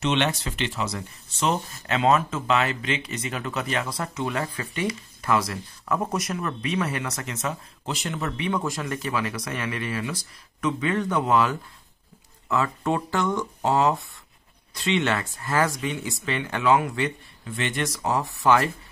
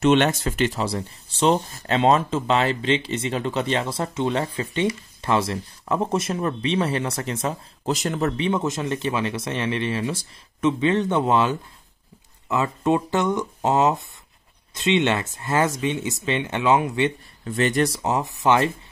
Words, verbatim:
two lakh fifty thousand. So amount to buy brick is equal to कति आको सा two lakh fifty thousand. अब question number B मा हेर्न सकिन्छ. क्वेश्चन नंबर बी मा क्वेश्चनले के भनेको छ यहाँ नेरी हेर्नुस्. To build the wall a total of three lakhs has been spent along with wages of five